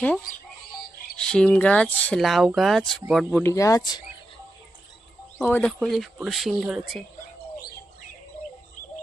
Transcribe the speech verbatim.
থাকে শিম গাছ, লাউ গাছ, বটবটি গাছ। ও দেখো পুরো শিম ধরেছে।